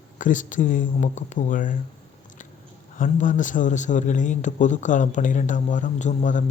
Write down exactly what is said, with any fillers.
கிறிஸ்துவே உமக்கு புகழ். அன்பார்ந்த சகோதர சகோதரிகளே, இன்று பொதுக்காலம் பன்னிரெண்டாம் வாரம் ஜூன் மாதம்